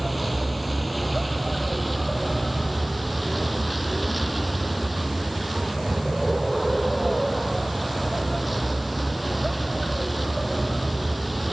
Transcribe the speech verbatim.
(no speech)